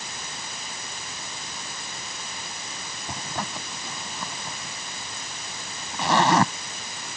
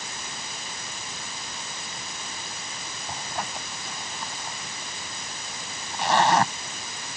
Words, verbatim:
(no speech)